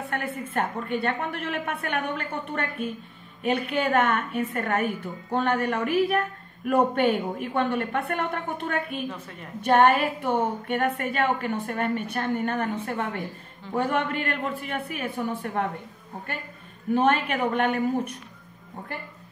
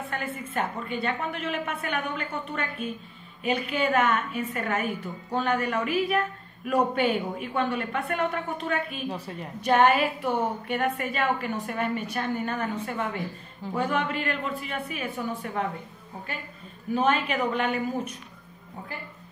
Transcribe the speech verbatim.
Sale zigzag, porque ya cuando yo le pase la doble costura aquí, él queda encerradito. Con la de la orilla lo pego y cuando le pase la otra costura aquí, no ya esto queda sellado, que no se va a esmechar ni nada, no se va a ver. Uh-huh. Puedo abrir el bolsillo así, eso no se va a ver, ¿ok? No hay que doblarle mucho, ¿ok?